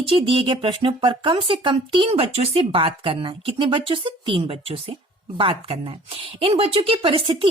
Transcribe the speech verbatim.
नीचे दिए गए प्रश्नों पर कम से कम तीन बच्चों से बात करना है। कितने बच्चों से? तीन बच्चों से बात करना है। इन बच्चों की परिस्थिति